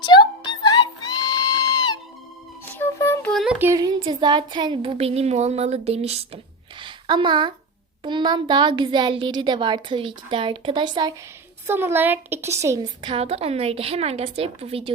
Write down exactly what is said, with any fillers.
Çok güzelsin. Ya ben bunu görünce zaten bu benim olmalı demiştim. Ama bundan daha güzelleri de var tabii ki de arkadaşlar. Son olarak iki şeyimiz kaldı. Onları da hemen gösterip bu videoyu